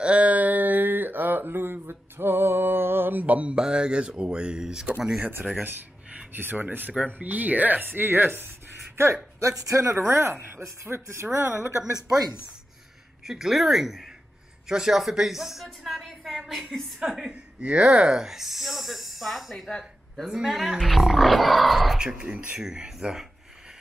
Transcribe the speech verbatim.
Hey, uh, Louis Vuitton bum bag as always. Got my new hat today, guys. You saw it on Instagram? Yes, yes. Okay, let's turn it around. Let's flip this around and look at Miss Bees. She's glittering. Show us your outfit, Bees. What's good to Nadia family? So yes. Feel a bit sparkly, but doesn't mm. matter. Check into the